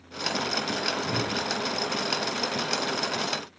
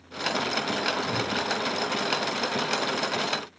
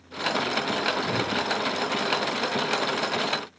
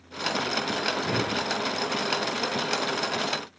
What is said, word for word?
(no speech)